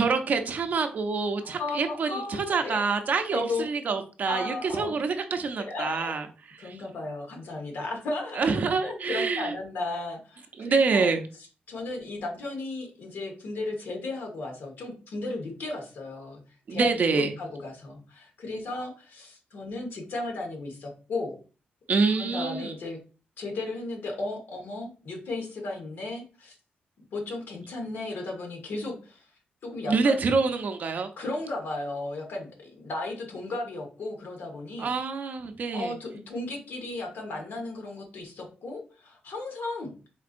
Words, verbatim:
저렇게 참하고 착 예쁜 처자가 짝이 없을 리가 없다. 이렇게 아. 속으로 생각하셨나 보다. 그런가 봐요. 감사합니다. 그렇지 않았나. 네. 어 저는 이 남편이 이제 군대를 제대하고 와서 좀 군대를 늦게 왔어요. 대학 네네. 졸업하고 가서. 그래서 저는 직장을 다니고 있었고 그런 다음에 음. 이제 제대를 했는데 '어 어머 뉴페이스가 있네. 뭐 좀 괜찮네.' 이러다 보니 계속 쪼금 눈에 약간 들어오는 건가요? 그런가 봐요. 약간 나이도 동갑이었고 그러다 보니 아 어 네. 도 동기끼리 약간 만나는 그런 것도 있었고 항상